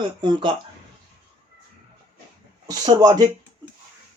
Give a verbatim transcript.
उनका सर्वाधिक